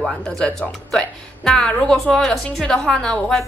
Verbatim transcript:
玩的这种。对，那如果说有兴趣的话呢，我会